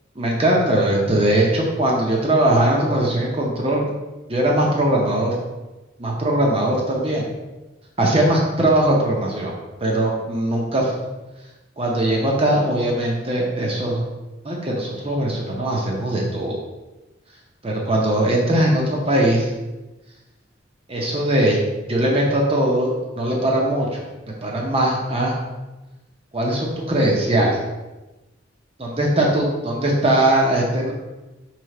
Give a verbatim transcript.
Me encanta esto. De hecho, cuando yo trabajaba en automatización y control, yo era más programador, más programador también. Hacía más trabajo de programación, pero nunca, f- cuando llego acá, obviamente eso, no es que nosotros los venezolanos hacemos de todo, pero cuando entras en otro país, eso de yo le meto a todo, no le paran mucho, le paran más a cuáles son tus credenciales, dónde está tu, dónde está este.